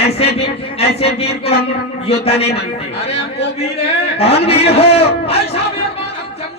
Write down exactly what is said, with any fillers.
ऐसे वीर ऐसे वीर को हम योद्धा नहीं मानते। अरे हम वो वीर हैं। कौन वीर हो?